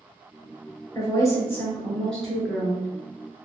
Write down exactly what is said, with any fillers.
Her voice had sunk almost to a groan.